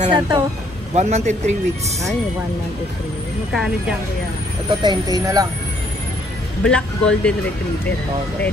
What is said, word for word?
Na to? one month and three weeks. Ay, one month and three weeks. Magkano dyan kuya? Ito ten K na lang. Black Golden Retriever. Okay.